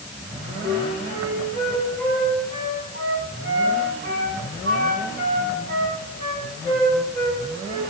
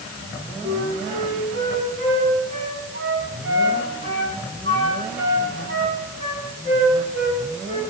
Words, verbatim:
(no speech)